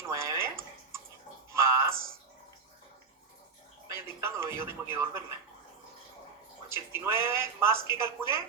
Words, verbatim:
nueve más... Vayan dictando porque yo tengo que devolverme. ochenta y nueve más, ¿qué calculé?